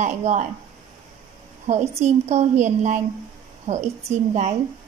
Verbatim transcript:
lại gọi. Hỡi chim câu hiền lành, hỡi chim gáy